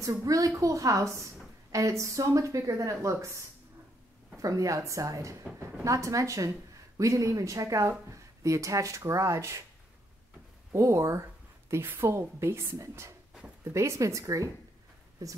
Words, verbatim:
It's a really cool house, and it's so much bigger than it looks from the outside. Not to mention, we didn't even check out the attached garage or the full basement. The basement's great.